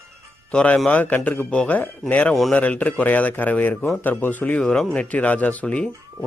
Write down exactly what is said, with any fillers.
தோராயமாக கன்றுக்கு போக நேரம் ஒன்றரை லிட்டர் குறையாத கறவை இருக்கும். தற்போது சுழி விவரம் நெற்றி ராஜா சுழி